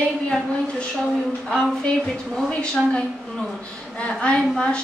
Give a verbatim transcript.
Today we are going to show you our favorite movie, Shanghai Noon. Uh, I am Masha.